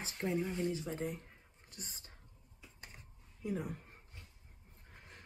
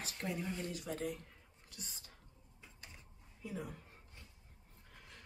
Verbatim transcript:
Granny, my hair is ready. Just, you know.